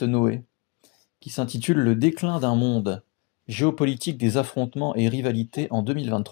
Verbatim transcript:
de Noé, qui s'intitule « Le déclin d'un monde, géopolitique des affrontements et rivalités en deux mille vingt-trois ».